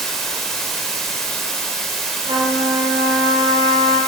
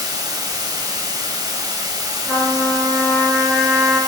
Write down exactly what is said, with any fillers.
(no speech)